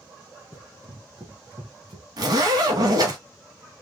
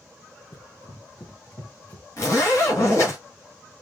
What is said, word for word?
(no speech)